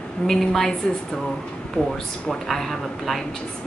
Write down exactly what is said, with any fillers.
minimizes the pores what I have applied just